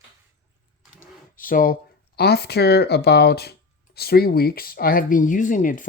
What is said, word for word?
So after about three weeks, I have been using it for